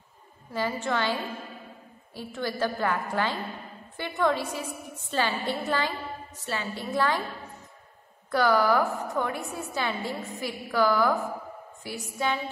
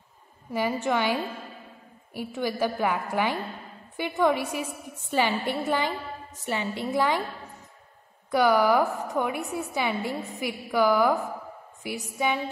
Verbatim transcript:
then join it with the black line, फिर थोड़ी सी slanting line, slanting line, curve, थोड़ी सी standing, फिर curve, फिर standing,